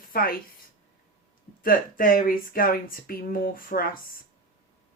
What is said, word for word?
faith that there is going to be more for us.